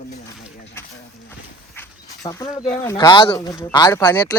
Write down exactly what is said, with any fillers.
కాదు ఆడి పని ఎట్లా